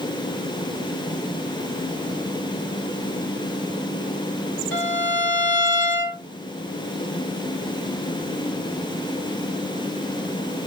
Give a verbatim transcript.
(no speech)